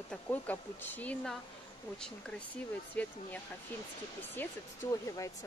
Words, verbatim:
Вот такой капучино, очень красивый цвет меха. Финский писец отстегивается